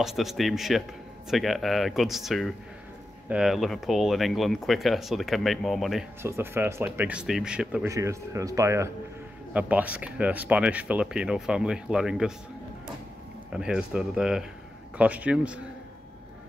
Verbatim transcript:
faster steamship to get uh, goods to uh, Liverpool and England quicker, so they can make more money. So it's the first like big steamship that was used. It was by a, a Basque, a Spanish Filipino family, Laringas. And here's the, the costumes.